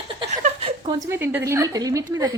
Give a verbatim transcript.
కొంచెమే తింటది, limit limit మీద